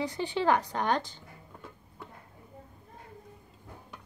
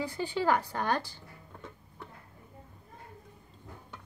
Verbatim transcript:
So she that sad.